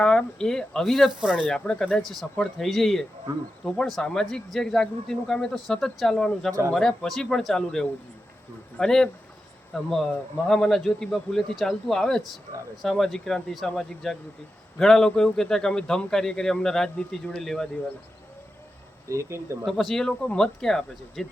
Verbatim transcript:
કામ એ અવિરતપણે આપણે કદાચ સફળ થઈ જઈએ તો પણ સામાજિક જે જાગૃતિનું કામ એ તો સતત ચાલવાનું છે, આપણે મર્યા પછી પણ ચાલુ રહેવું જોઈએ. અને મહામના જ્યોતિબા ફૂલેથી ચાલતું આવે જ આવે સામાજિક ક્રાંતિ, સામાજિક જાગૃતિ. ઘણા લોકો એવું કહેતા કે અમે ધમ કાર્ય કરીએ, અમને રાજનીતિ જોડે લેવા દેવાના, તો પછી એ લોકો મત ક્યાં આપે છે? જે